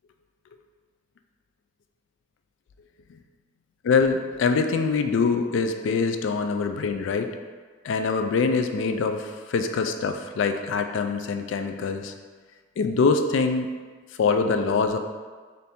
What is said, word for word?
Well, everything we do is based on our brain, right? And our brain is made of physical stuff like atoms and chemicals. If those things follow the laws of